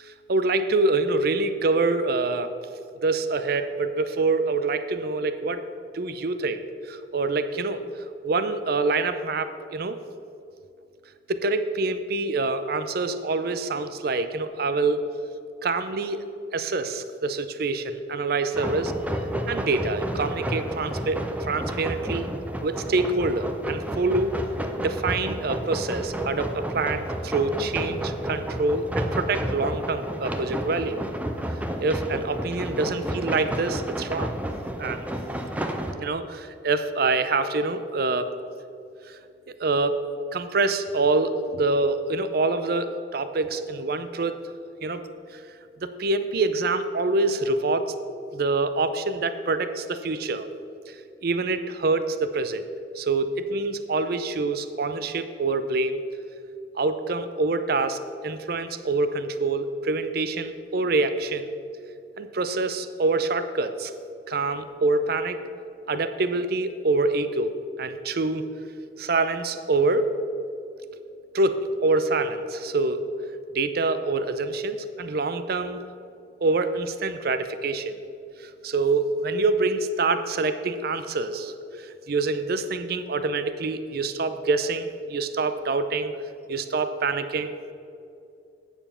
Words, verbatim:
I would like to uh, you know really cover uh, this ahead, but before I would like to know like what do you think, or like you know one uh, lineup map, you know the correct P M P uh, answers always sounds like, you know I will calmly assess the situation, analyze the risk and data, communicate transpa- transparently with stakeholder, and follow defined uh, process, adopt a plan through change, control, and protect long-term uh, project value. If an opinion doesn't feel like this, it's wrong. And you know, if I have to, you know. Uh, uh, compress all the you know all of the topics in one truth, you know the PMP exam always rewards the option that protects the future, even it hurts the present. So it means always choose ownership over blame, outcome over task, influence over control, prevention over reaction, and process over shortcuts, calm over panic, adaptability over ego, and true silence over truth over silence. So data over assumptions and long term over instant gratification. So when your brain starts selecting answers using this thinking automatically, you stop guessing, you stop doubting, you stop panicking,